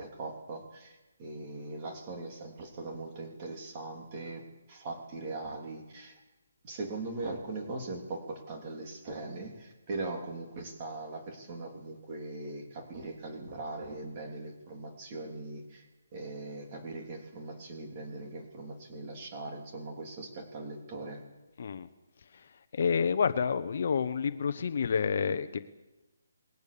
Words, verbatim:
Cop. E la storia è sempre stata molto interessante, fatti reali. Secondo me alcune cose un po' portate alle estreme, però comunque sta alla persona comunque capire e calibrare bene le informazioni, eh, capire che informazioni prendere, che informazioni lasciare, insomma questo spetta al lettore. Mm. E guarda, io ho un libro simile che